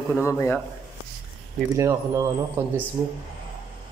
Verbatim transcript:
ko na mamaya bibili ako ng ano, condensed milk.